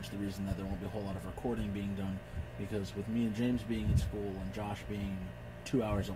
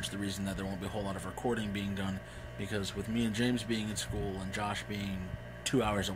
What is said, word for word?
the reason that there won't be a whole lot of recording being done, because with me and James being in school and Josh being two hours away,